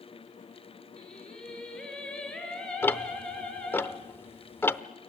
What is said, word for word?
(no speech)